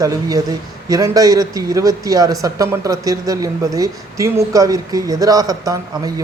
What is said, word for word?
தழுவியது. இரண்டாயிரத்தி இருபத்தி ஆறு சட்டமன்ற தேர்தல் என்பது திமுகவிற்கு எதிராகத்தான் அமையும்.